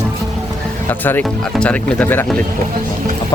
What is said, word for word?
At sarik, at sarik may daberang din po.